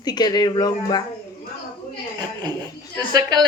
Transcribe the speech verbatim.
sticker વ્લોગમાં સકલ